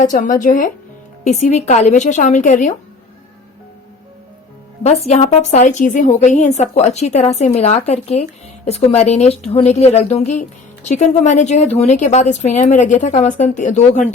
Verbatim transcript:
चम्मच जो है पिसी हुई काली मिर्च शामिल कर रही हूँ। बस यहाँ पर अब सारी चीजें हो गई हैं, इन सबको अच्छी तरह से मिला करके इसको मैरिनेट होने के लिए रख दूंगी। चिकन को मैंने जो है धोने के बाद स्ट्रेनर में रख दिया था कम से कम दो घंटे